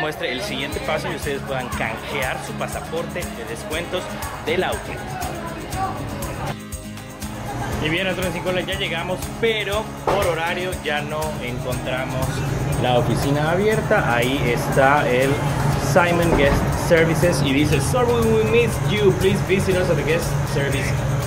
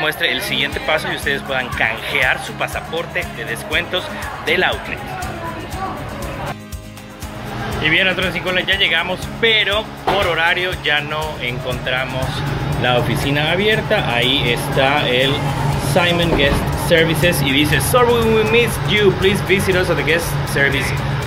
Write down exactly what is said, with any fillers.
Muestre el siguiente paso y ustedes puedan canjear su pasaporte de descuentos del outlet. Y bien, nosotros en Cincola ya llegamos, pero por horario ya no encontramos la oficina abierta. Ahí está el Simon Guest Services y dice: sorry we missed you, please visit us at the guest service